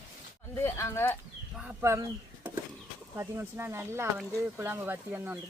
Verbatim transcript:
வந்து நாங்கள் பாப்பா பார்த்தீங்கன்னு சொன்னால் நல்லா வந்து குழம்பு வற்றி வந்து